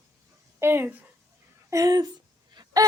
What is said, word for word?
Ev. Ev.